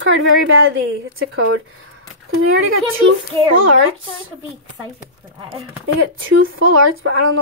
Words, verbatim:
card very badly. It's a code. Because we already got two full arts. I could be excited for that. We got two full arts, but I don't know.